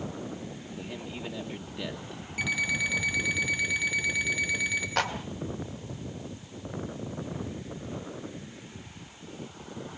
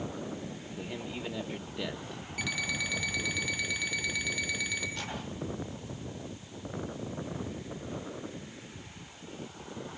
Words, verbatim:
to him even after death.